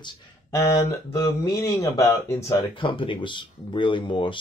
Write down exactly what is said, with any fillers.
And the meaning about inside a company was really more